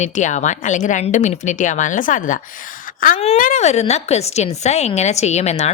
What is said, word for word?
Infinity ആവാൻ അല്ലെങ്കിൽ രണ്ടും ഇൻഫിനിറ്റി ആവാനുള്ള സാധ്യത. അങ്ങനെ വരുന്ന ക്വസ്റ്റ്യൻസ് എങ്ങനെ ചെയ്യുമെന്നാണ്